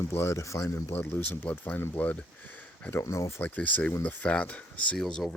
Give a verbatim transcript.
blood, finding blood, losing blood, finding blood. I don't know if, like they say, when the fat seals over